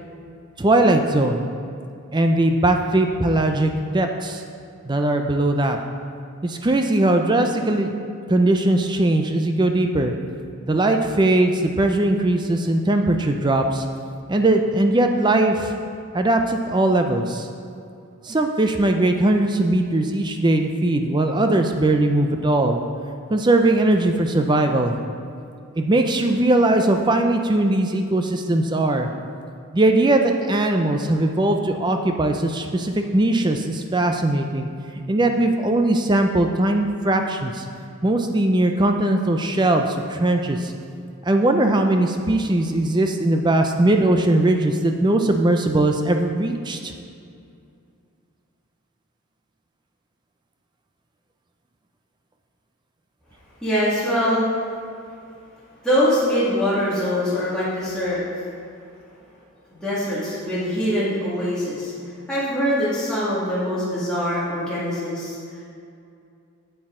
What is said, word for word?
twilight zone, and the bathtub pelagic depths that are below that. It's crazy how drastically conditions change as you go deeper. The light fades, the pressure increases, and temperature drops, and, the, and yet life adapts at all levels. Some fish migrate hundreds of meters each day to feed, while others barely move at all, conserving energy for survival. It makes you realize how finely tuned these ecosystems are. The idea that animals have evolved to occupy such specific niches is fascinating, and yet we've only sampled tiny fractions, mostly near continental shelves or trenches. I wonder how many species exist in the vast mid-ocean ridges that no submersible has ever reached. Yes, well, those mid-water zones are like desert deserts with hidden oases. I've heard that some of the most bizarre organisms